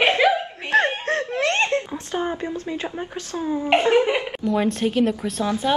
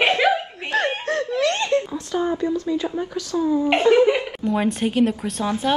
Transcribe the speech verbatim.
Me? Me? Oh, stop. You almost made me drop my croissant. Lauren's taking the croissants out.